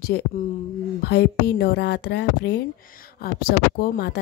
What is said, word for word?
happy Navratra friend, आप सबको माता